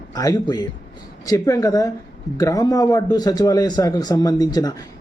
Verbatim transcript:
ఆగిపోయాయి. చెప్పాం కదా, గ్రామ వార్డు సచివాలయ శాఖకు సంబంధించిన